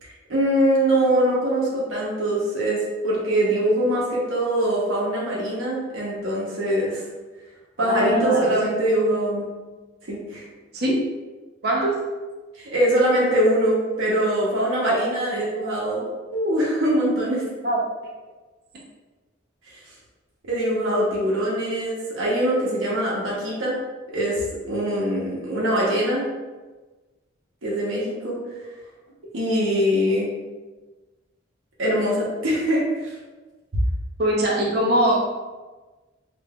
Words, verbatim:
Mm, no, no conozco tantos, es porque dibujo más que todo fauna marina, entonces pajaritos Ah, solamente dibujo, sí. ¿sí? ¿Cuántos? Eh, solamente uno, pero fauna marina he dibujado uh, montones. Ah, He dibujado tiburones, hay uno que se llama Vaquita, es un, una ballena que es de México y hermosa. pucha, ¿y cómo?